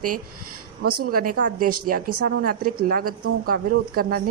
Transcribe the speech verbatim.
वसूल करने का आदेश दिया। किसानों ने अतिरिक्त लागतों का विरोध करना